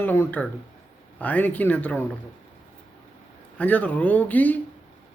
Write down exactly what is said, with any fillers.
ఉంటాడు, ఆయనకి నిద్ర ఉండదు. అంచేత రోగి